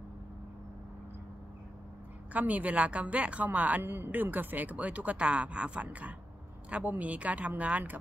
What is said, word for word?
เขามีเวลากำแวะเข้ามาอันดื่มกาแฟกับเอ้ยตุ๊กตาผาฝันค่ะถ้าบ่มีการทำงานกับ